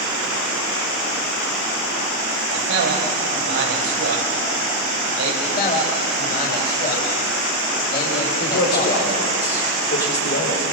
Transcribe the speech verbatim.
Develop combined swap. They develop combined swap. They will connect, which is the only